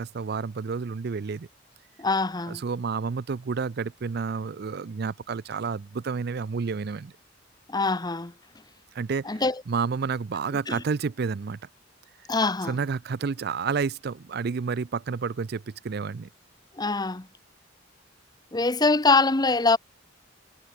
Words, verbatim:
కాస్త వారం, పది రోజులు ఉండి వెళ్ళేది. ఆహా! సో, మా అమ్మమ్మతో కూడా గడిపిన ఆహ్, జ్ఞాపకాలు చాలా అద్భుతమైనవి, అమూల్యమైనవండి. ఆహా! అంటే అంటే మా అమ్మమ్మ నాకు బాగా కథలు చెప్పేదనమాట. సో, ఆహా! నాకు ఆ కథలు చాలా ఇష్టం. అడిగి మరీ పక్కన పడుకొని చెప్పించుకునేవాడిని. ఆ! వేసవి కాలంలో ఎలా